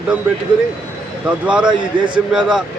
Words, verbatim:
అడ్డం పెట్టుకుని తద్వారా ఈ దేశం మీద